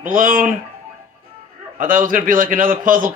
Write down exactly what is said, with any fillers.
blown. I thought it was gonna be like another puzzle